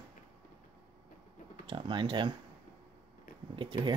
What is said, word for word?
Don't mind him. Get through here.